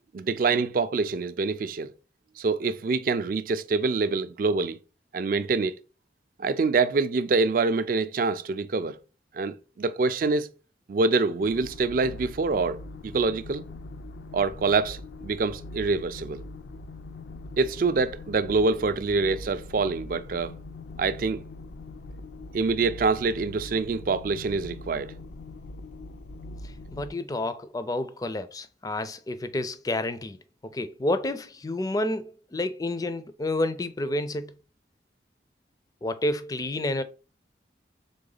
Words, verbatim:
declining population is beneficial. So, if we can reach a stable level globally and maintain it, I think that will give the environment a chance to recover. And the question is whether we will stabilize before or ecological or collapse becomes irreversible. It's true that the global fertility rates are falling, but uh, I think immediate translate into shrinking population is required. But you talk about collapse as if it is guaranteed. Okay, what if human like ingenuity prevents it? What if clean and